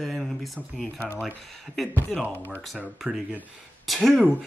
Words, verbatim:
and it'll be something you kind of like. It, it all works out pretty good. Two,